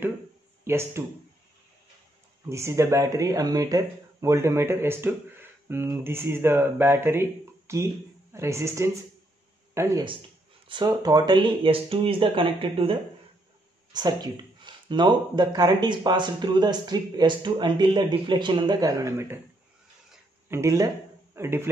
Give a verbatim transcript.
to S two. This is the battery, ammeter, voltmeter S two. Um, this is the battery, key, resistance and S two. So totally S two is the connected to the circuit. Now the current is passed through the strip S two until the deflection in the galvanometer. Until the deflection.